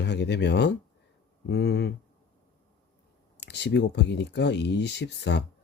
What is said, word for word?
하게 되면 음 십이 곱하기니까 이십사